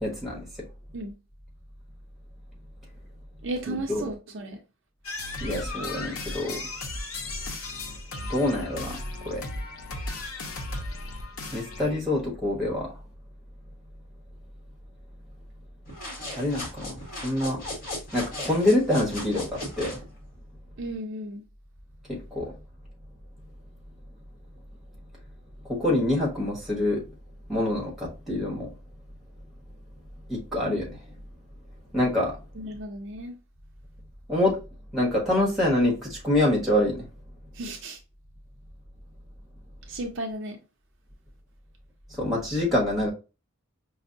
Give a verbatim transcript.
やつなんですよ。うん。えー、楽しそう、それ。いや、そうやねんけど、どうなんやろな、これ。メスタリゾート神戸は、あれなのかな、そんな、なんか混んでるって話も聞いたことあって、うんうん、結構、ここににはくもするものなのかっていうのも、一個あるよね。なんか、なるほどね。思なんか楽しそうやのに口コミはめっちゃ悪いね。心配だね。そう、待ち時間が長